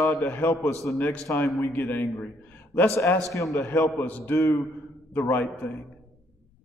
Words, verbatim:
God to help us the next time we get angry. Let's ask Him to help us do the right thing.